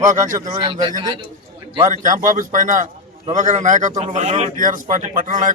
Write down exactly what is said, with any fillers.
శుభాకాంక్షలు తెలియజేయడం జరిగింది. వారి క్యాంప్ ఆఫీస్ పైన ప్రభాకర్ నాయకత్వంలో టీఆర్ఎస్ పార్టీ పట్టణ